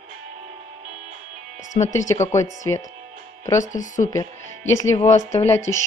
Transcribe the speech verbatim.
Смотрите, какой цвет. Просто супер. Если его оставлять еще